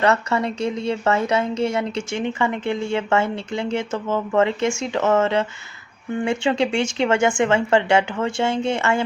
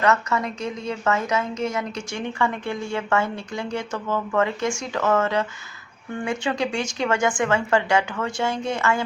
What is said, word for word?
खुराक खाने के लिए बाहर आएंगे, यानी कि चीनी खाने के लिए बाहर निकलेंगे, तो वो बोरिक एसिड और मिर्चों के बीज की वजह से वहीं पर डेड हो जाएंगे। आई